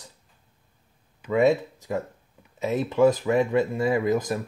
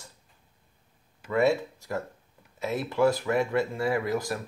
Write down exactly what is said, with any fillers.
red. It's got A plus red written there, real simple.